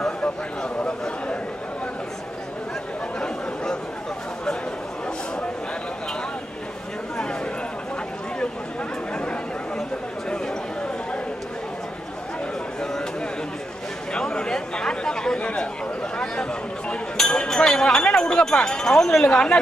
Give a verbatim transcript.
அண்ணனை விடுங்கப்பா, அண்ணா